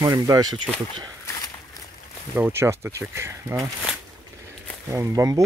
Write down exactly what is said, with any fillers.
Смотрим дальше, что тут за участочек. Да? Вон бамбук.